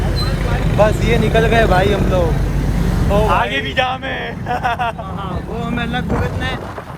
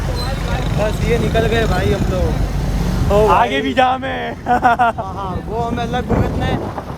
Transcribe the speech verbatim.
बस ये निकल गए भाई हम लोग, आगे भी जाम है। हाँ वो हमें अलग भुगतना है।